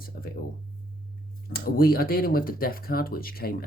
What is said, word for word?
of it all. We are dealing with the Death card, which came